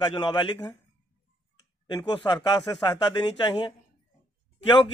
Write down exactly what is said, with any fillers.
का जो नाबालिग हैं, इनको सरकार से सहायता देनी चाहिए, क्योंकि